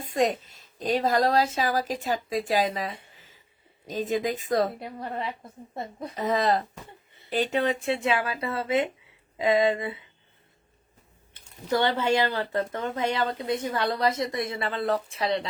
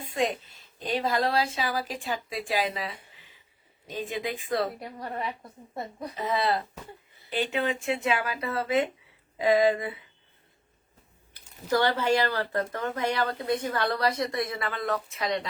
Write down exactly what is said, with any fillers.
আছে, এই ভালোবাসা আমাকে ছাড়তে চায় না। এই যে দেখছো, হ্যাঁ এইটা হচ্ছে জামাটা হবে তোমার ভাইয়ার মতন। তোমার ভাইয়া আমাকে বেশি ভালোবাসে, তো এই জন্য আমার লক ছাড়ে না।